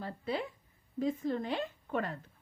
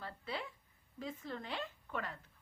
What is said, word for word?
ಮತ್ತೆ ಬಿಸಿಲುನೇ ಕೊಡೋದು.